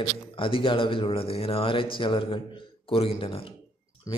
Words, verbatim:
அதிக அளவில் உள்ளது என ஆராய்ச்சியாளர்கள் கூறுகின்றனர்.